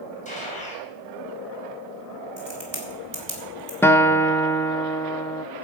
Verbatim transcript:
(no speech)